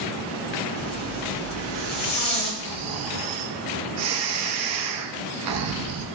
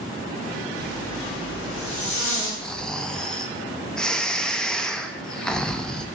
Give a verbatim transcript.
(no speech)